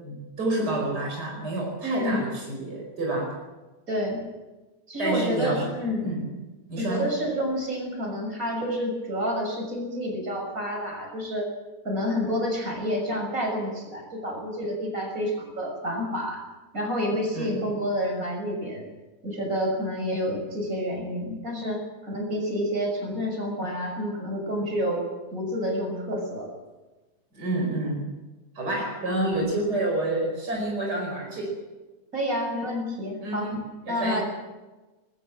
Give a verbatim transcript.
嗯，都是高楼大厦，没有太大的嗯。区别，对吧？对，其实但是我觉得你要是嗯，嗯，你说。我觉得市中心可能它就是主要的是经济比较发达，就是可能很多的产业这样带动起来，就导致这个地带非常的繁华，然后也会吸引更嗯。多的人来这边。我觉得可能也有这些原因，但是可能比起一些城镇生活呀，他们可能会更具有独自的这种特色。嗯嗯，好吧，等有机会我上英国找你玩儿去。可以啊，没问题。好，嗯，也可那以。